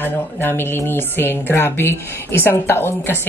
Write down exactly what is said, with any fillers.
ano namin linisin. Grabe, isang taon kasi